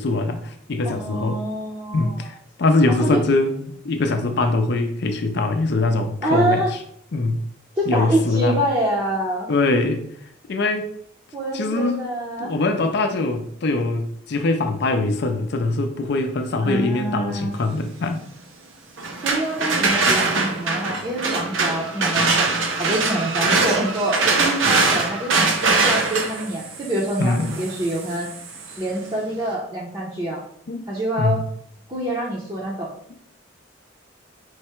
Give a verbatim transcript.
住了啦，一个小时后，嗯，但是有时甚至一个小时半都会可以去到，也是那种 pro match，嗯，有时啊，对，因为其实我们多大就都有机会反败为胜，真的是不会很少会有一面倒的情况的啊。有可能连升一个两三局啊，他就要故意要让你输那种。